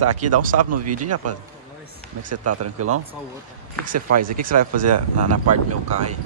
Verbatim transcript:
Tá aqui, dá um salve no vídeo, hein, rapaz? Como é que você tá? Tranquilão? Só o outro. O que, que você faz aí? O que, que você vai fazer na, na parte do meu carro aí?